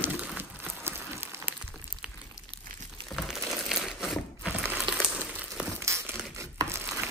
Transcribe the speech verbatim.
(no speech)